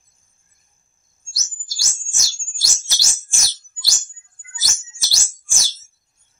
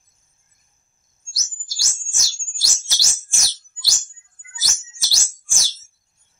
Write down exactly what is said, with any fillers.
(no speech)